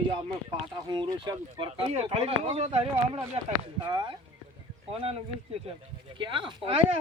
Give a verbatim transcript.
આમાં પાટા હોરો છે પ્રકાર તો ખાલી જો તારે હમણાં દેખાય છે હા ઓનાનું બિસ્કિટ છે ક્યાં